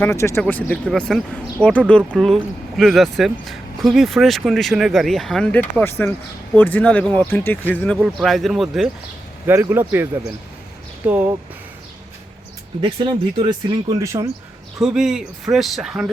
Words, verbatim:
দেখানোর চেষ্টা করছি। দেখতে পাচ্ছেন অটো ডোর খুলে যাচ্ছে, খুবই ফ্রেশ কন্ডিশনের গাড়ি, হান্ড্রেড পারসেন্ট অরিজিনাল এবং অথেন্টিক রিজনেবল প্রাইজের মধ্যে গাড়িগুলো পেয়ে যাবেন। তো দেখছিলেন ভিতরে সিলিং কন্ডিশন খুবই ফ্রেশ, হান্ড্রেড